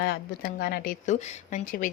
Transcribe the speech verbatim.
అద్భుతంగా నటిస్తూ మంచి